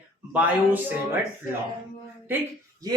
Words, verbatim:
बायोसेवर्ट law. ठीक, ये